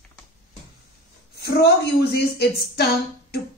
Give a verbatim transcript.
Frog uses its tongue to